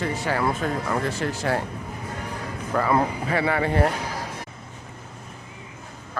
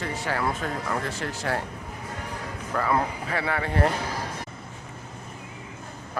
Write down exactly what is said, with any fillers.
Shake Shack. I'm gonna show you. I'm gonna get Shake Shack. But I'm heading out of here.